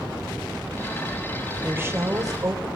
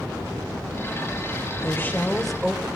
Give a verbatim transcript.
Your show is open.